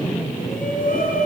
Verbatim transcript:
(no speech)